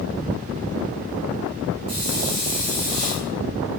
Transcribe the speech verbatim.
(no speech)